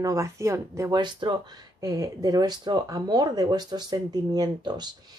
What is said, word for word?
renovación de vuestro, eh, de nuestro amor, de vuestros sentimientos.